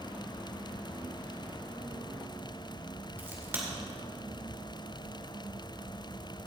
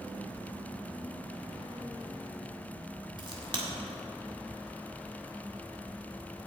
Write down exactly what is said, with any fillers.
(no speech)